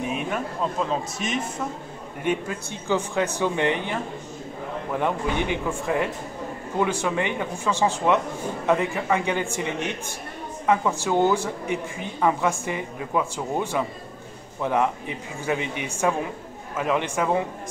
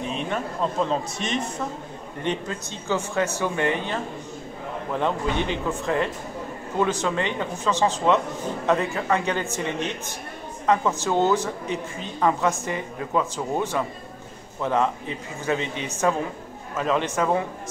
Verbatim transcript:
En pendentif, les petits coffrets sommeil. Voilà, vous voyez les coffrets pour le sommeil, la confiance en soi, avec un galet de sélénite, un quartz rose et puis un bracelet de quartz rose. Voilà, et puis vous avez des savons. Alors les savons,